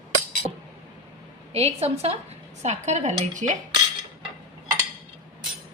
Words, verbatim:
एक चमचा साखर घालायची आहे.